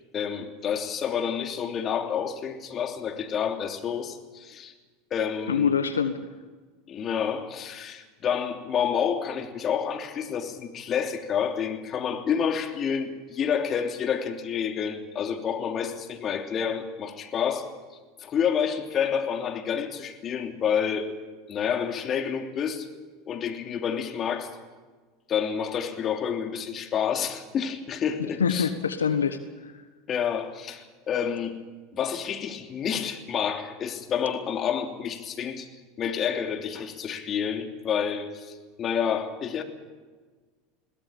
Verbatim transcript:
Ähm, da ist es aber dann nicht so, um den Abend ausklingen zu lassen, da geht der Abend erst los. Oh, das Ähm, stimmt. ja. Dann Mau Mau kann ich mich auch anschließen. Das ist ein Klassiker, den kann man immer spielen. Jeder kennt's, jeder kennt die Regeln. Also braucht man meistens nicht mal erklären. Macht Spaß. Früher war ich ein Fan davon, Halligalli zu spielen, weil, naja, wenn du schnell genug bist und den Gegenüber nicht magst, dann macht das Spiel auch irgendwie ein bisschen Spaß. Verständlich. Ja. Ähm, was ich richtig nicht mag, ist, wenn man am Abend mich zwingt, Mensch, ärgere dich nicht zu spielen, weil, naja, ich